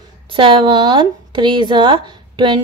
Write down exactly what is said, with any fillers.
seven threes are twenty.